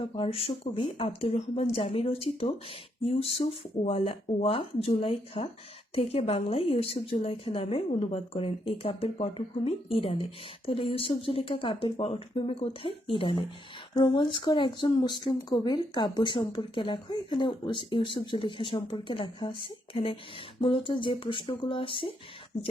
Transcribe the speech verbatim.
পার্শ্বকবি আব্দুর রহমান জামি রচিত ইউসুফ ওয়ালা ওয়া জুলাইখা থেকে বাংলায় ইউসুফ জুলাইখা নামে অনুবাদ করেন। এই কাব্যের পটভূমি ইরানে। তাহলে ইউসুফ জুলাইখা কাব্যের পটভূমি কোথায়? ইরানে। রোমান্সকর একজন মুসলিম কবির কাব্য সম্পর্কে লেখা, এখানে ইউসুফ জুলাইখা সম্পর্কে লেখা আছে। এখানে মূলত যে প্রশ্নগুলো আসে